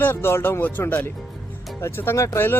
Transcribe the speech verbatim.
Trailer దోలడం వచ్చి ఉండాలి. ఖచ్చితంగా ట్రైలర్